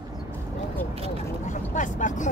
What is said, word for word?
Pas bagus.